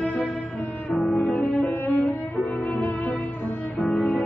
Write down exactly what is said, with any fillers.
(no speech)